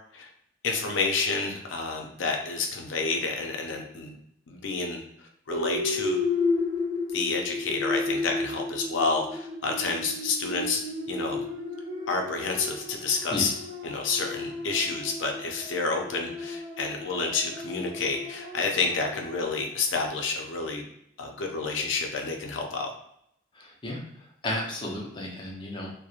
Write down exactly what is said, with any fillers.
information uh, that is conveyed and, and then being relayed to the educator. I think that can help as well. A lot of times students, you know, are apprehensive to Yeah. discuss, you know, certain issues, but if they're open and willing to communicate, I think that can really establish a really uh, good relationship and they can help out. Yeah, absolutely. And, you know,